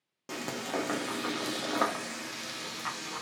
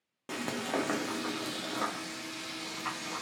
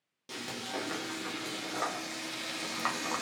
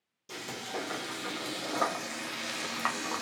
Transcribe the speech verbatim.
(no speech)